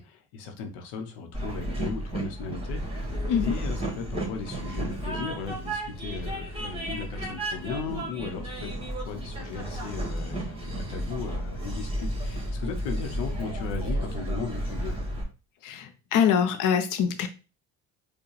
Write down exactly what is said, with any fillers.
Et certaines personnes se retrouvent avec deux ou trois nationalités et Mmh mh. heu, ça peut être parfois des sujets de plaisir, voilà, de discuter, heu, avec où la personne provient ou alors ça peut être parfois des sujets assez, heu, bah, tabous, heu, des disputes. Est-ce que toi tu peux me dire justement comment tu réagis quand on te demande d'où tu viens? Alors, heu, c'est une